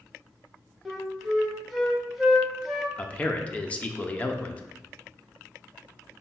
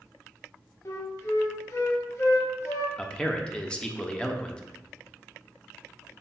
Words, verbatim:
A parrot is equally eloquent.